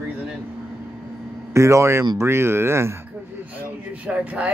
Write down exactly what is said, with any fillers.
Breathing in. You don't even breathe it in. Because you see your psychiatrist.